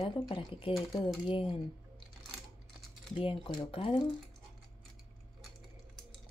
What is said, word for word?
para que quede todo bien, bien colocado.